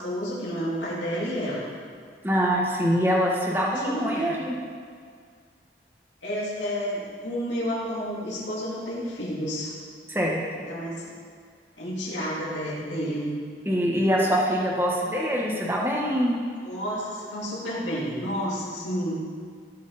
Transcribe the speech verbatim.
Souza, que não é o pai dela, e ela. Ah, sim, e ela se dá bem com ele? É, é, o meu atual esposo não tem filhos. Certo. Então, é enteada dele. E, e a sua filha gosta dele? Se dá bem? Nossa, se dá super bem. Nossa, sim.